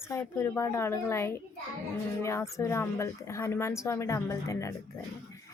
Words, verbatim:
ഇപ്പോൾ ഒരുപാട് ആളുകളായി വ്യാസപുരം അമ്പലത്തിൽ ഹനുമാൻ സ്വാമിയുടെ അമ്പലത്തിൻ്റെ അടുത്ത് തന്നെ